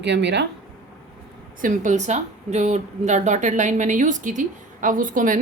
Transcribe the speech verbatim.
गया मेरा सिंपल सा जो डॉटेड लाइन मैंने यूज़ की थी, अब उसको मैंने